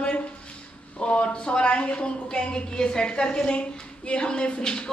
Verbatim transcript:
और सवार आएंगे तो उनको कहेंगे कि ये सेट करके दें। ये हमने फ्रिज को